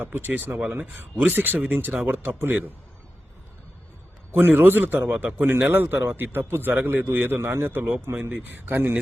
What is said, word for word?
తప్పు చేసిన వాళ్ళని ఉరిశిక్ష విధించినా కూడా తప్పు లేదు. కొన్ని రోజుల తర్వాత, కొన్ని నెలల తర్వాత ఈ తప్పు జరగలేదు, ఏదో నాణ్యత లోపమైంది, కానీ